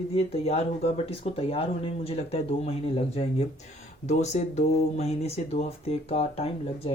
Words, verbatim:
ये तैयार होगा, बट इसको तैयार होने में मुझे लगता है दो महीने लग जाएंगे। दो से दो महीने से दो हफ्ते का टाइम लग जाएगा।